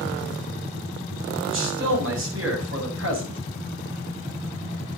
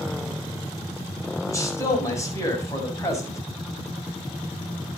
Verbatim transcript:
Still my spirit for the present.